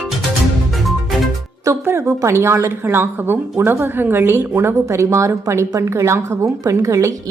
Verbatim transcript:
துப்புரவு பணியாளர்களாகவும் உணவகங்களில் உணவு பரிமாறும் பணிப்பெண்களாகவும் பெண்களை